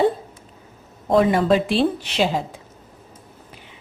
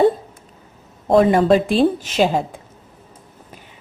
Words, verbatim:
और नंबर तीन शहद।